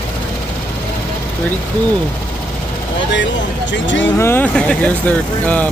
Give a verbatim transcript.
Pretty cool. All day long. Ching ching. Uh-huh. Right, here's their uh,